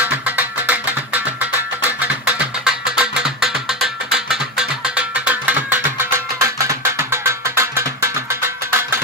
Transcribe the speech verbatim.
(no speech)